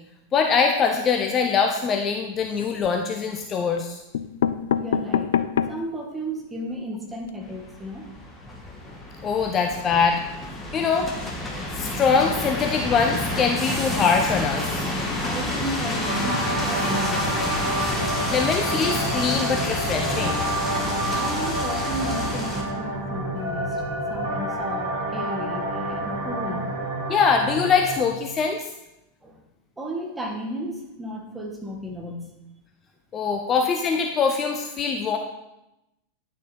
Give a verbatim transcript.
What I consider is I love smelling the new launches in stores. You're right. Some perfumes give me instant headaches, you know. Oh, that's bad. You know, strong synthetic ones can be too harsh on us. I think I learned that lemon feels nicer. Lemon feels clean but refreshing. And perfume also improves mood taste. Something soft, airy, and cool. Yeah, do you like smoky scents? Only tiny hints, not full smoky notes. Oh, coffee scented perfumes feel warm.